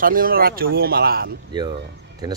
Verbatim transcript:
Sani ora Jawa malahan. Yo, dene